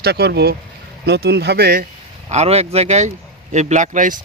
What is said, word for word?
চেষ্টা করব নতুনভাবে আরও এক জায়গায় এই ব্ল্যাক রাইস